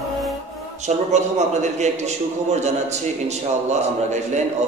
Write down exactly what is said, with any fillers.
সর্বপ্রথম আপনাদেরকে একটি সুখবর জানাচ্ছি, ইনশাআল্লাহ আমরা গাইডলাইন